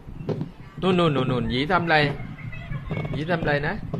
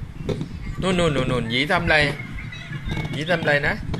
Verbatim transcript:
นู่นนู่นนู่นหยีทำอะไรหยีทำอะไรนะ